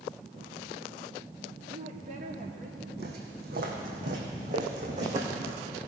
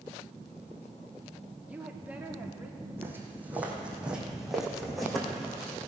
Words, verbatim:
You had better have written about it.